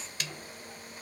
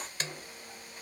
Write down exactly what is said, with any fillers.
(no speech)